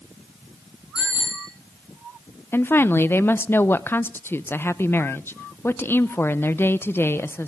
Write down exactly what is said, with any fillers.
And finally, they must know what constitutes a happy marriage, what to aim for in their day-to-day association.